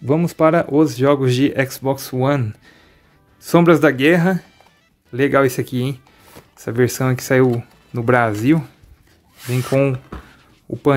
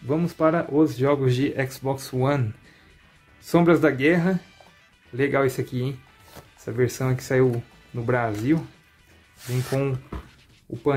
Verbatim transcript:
Vamos para os jogos de Xbox One. Sombras da Guerra. Legal esse aqui, hein? Essa versão aqui saiu no Brasil. Vem com o pan